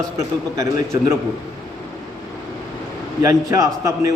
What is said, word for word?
प्रकल्प कार्यालय चंद्रपूर यांच्या आस्थापने